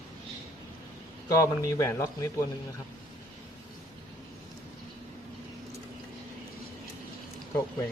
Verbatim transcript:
ก็มันมีแหวนล็อกนี้ตัวหนึ่งนะครับก็แหวน